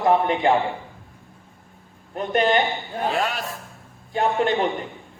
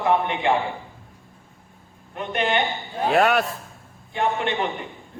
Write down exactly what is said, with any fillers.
काम लेके आ गए। बोलते हैं यस, क्या आपको नहीं बोलते?